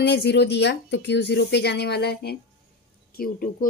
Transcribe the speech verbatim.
हमने जीरो दिया तो क्यू जीरो पे जाने वाला है, क्यू टू को